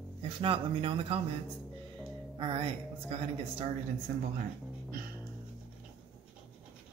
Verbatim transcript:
If not, let me know in the comments. All right, let's go ahead and get started in symbol hunt.